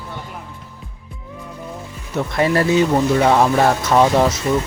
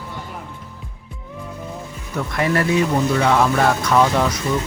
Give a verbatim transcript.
তো ফাইনালি বন্ধুরা আমরা খাওয়া দাওয়া শুরু